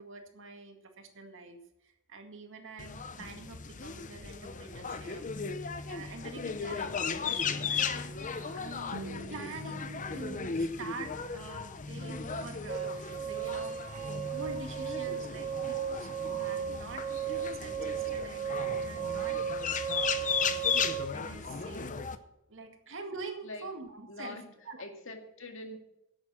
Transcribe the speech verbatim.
towards my professional life, and even I'm planning of becoming a rental industry, uh, entering into the rental industry. And uh, the plan is to start uh, taking more, uh, like, you know, more decisions like this possible, and not suggested and not uh, say like I'm doing for like myself. not accepted in